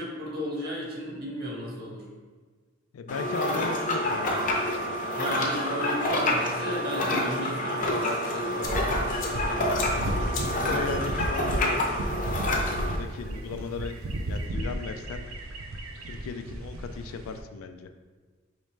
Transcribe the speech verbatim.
burada olacağı için bilmiyorum nasıl olur. E belki almayı uygulamalara yani ilan versen Türkiye'dekinin on katı iş yaparsın bence.